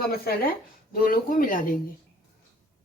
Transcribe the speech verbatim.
मसाला दोनों को मिला देंगे।